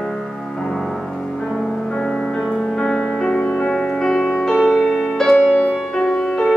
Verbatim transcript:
(no speech)